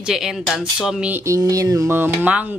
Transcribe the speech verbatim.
J N dan suami ingin memang